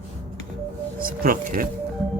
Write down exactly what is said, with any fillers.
스프라켓